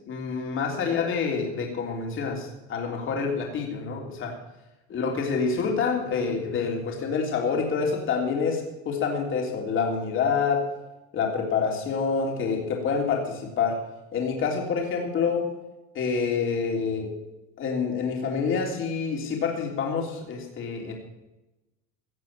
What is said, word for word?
mm, más allá de, de como mencionas, a lo mejor el platillo, ¿no? O sea, lo que se disfruta eh, de la cuestión del sabor y todo eso también es justamente eso, la unidad, la preparación, que, que pueden participar. En mi caso, por ejemplo, eh, en, en mi familia sí, sí participamos este,